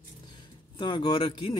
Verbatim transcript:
Então agora aqui,